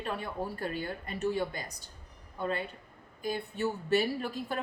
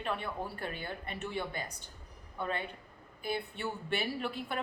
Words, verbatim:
on your own career and do your best. All right. If you've been looking for a